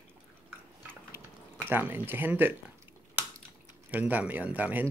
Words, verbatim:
그 다음에 이제 핸들 연 다음에 연 다음에 핸들